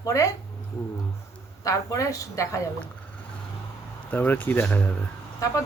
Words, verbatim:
পরে তারপরে দেখা যাবে। তারপরে কি দেখা যাবে? তারপর